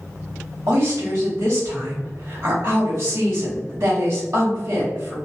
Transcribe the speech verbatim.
Oysters at this time are out of season, that is, unfit for